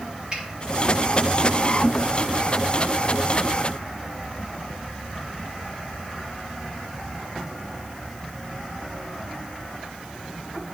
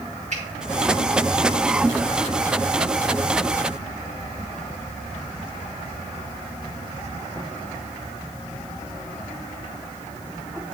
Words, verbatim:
(no speech)